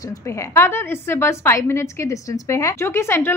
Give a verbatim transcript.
Distance पे है। दादर इससे बस फाइव मिनट्स के डिस्टेंस पे है, जो कि सेंट्रल